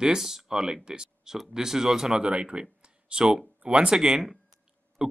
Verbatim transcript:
this or like this. So this is also not the right way. So once again,